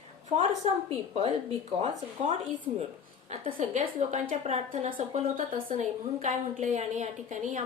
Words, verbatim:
For some people because God is mute. आता सगळ्याच लोकांच्या प्रार्थना सफल होतात असं नाही, म्हणून काय म्हटलं याने या ठिकाणी, या